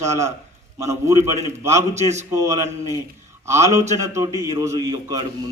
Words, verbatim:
చాలా మన ఊరి బడిని బాగు చేసుకోవాలని ఆలోచనతోటి ఈరోజు ఈ ఒక్క అడుగు